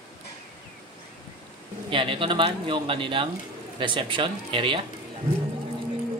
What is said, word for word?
Yan, ito naman yung kanilang reception area.